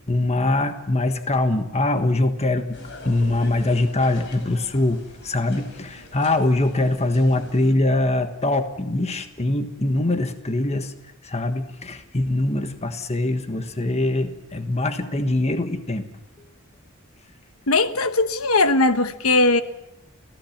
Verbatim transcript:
Um mar mais calmo. Ah, hoje eu quero um mar mais agitado, ir para o sul, sabe? Ah, hoje eu quero fazer uma trilha top. Ixi, tem inúmeras trilhas, sabe? Inúmeros passeios. Você é, basta ter dinheiro e tempo. Nem tanto dinheiro, né? Porque